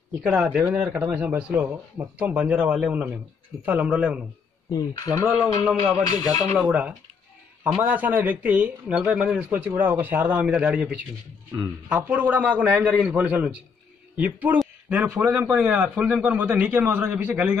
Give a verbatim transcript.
ఇక్కడ దేవేంద్రనగర్ కట్టమేసిన బస్సులో మొత్తం బంజారా వాళ్ళే ఉన్నాం, మేము ఇంత లంబడోలే ఉన్నాం. ఈ లంబడోలో ఉన్నాం కాబట్టి గతంలో కూడా అమ్మదాస్ అనే వ్యక్తి నలభై మంది తీసుకొచ్చి కూడా ఒక శారదామ మీద దాడి చేయించింది. అప్పుడు కూడా మాకు న్యాయం జరిగింది పోలీసుల నుంచి. ఇప్పుడు నేను ఫుల్ తెంపుకొని ఫుల్ తెంపుకొని పోతే నీకేం అవసరం చెప్పేసి గలీ